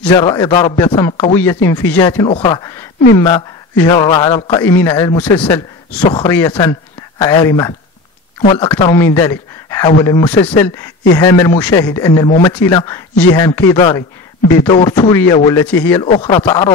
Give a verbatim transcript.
جراء ضربة قوية في جهة أخرى، مما جر على القائمين على المسلسل سخرية عارمة. والأكثر من ذلك، حاول المسلسل إيهام المشاهد أن الممثلة جيهان كيداري بدور سوريا والتي هي الأخرى تعرض